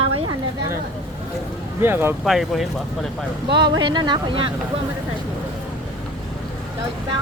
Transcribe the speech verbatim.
เอาไว้หันแล้วได้เบี้ยก็ไปบ่เห็นบ่บ่ได้ไปบ่บ่เห็นนั่นนะขอยย่างพวกมันจะใส่ถุงเรา